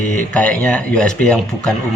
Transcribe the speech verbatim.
kayaknya U S B yang bukan umum.